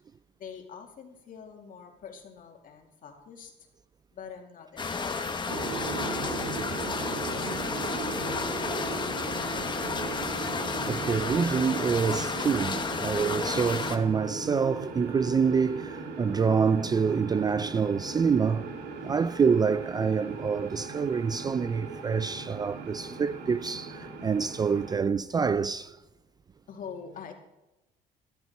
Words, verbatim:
They often feel more personal and focused, but I'm not entirely sure if that's necessarily a bad thing. Okay, reading is key. I also find myself increasingly uh, drawn to international cinema. I feel like I am uh, discovering so many fresh uh, perspectives and storytelling styles. Oh, I